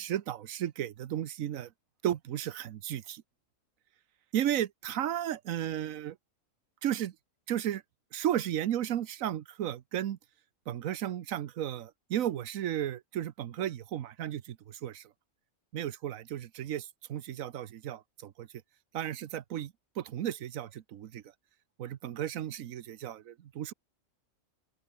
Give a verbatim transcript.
实导师给的东西呢，都不是很具体。因为他呃，就是就是硕士研究生上课跟本科生上课，因为我是就是本科以后马上就去读硕士了，没有出来，就是直接从学校到学校走过去，当然是在不不同的学校去读这个。我这本科生是一个学校读书。